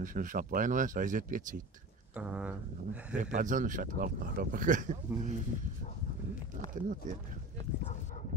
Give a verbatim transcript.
Nu și apoi noi să ai zet piețit. E padză nu și-a trăvat. Nu te note.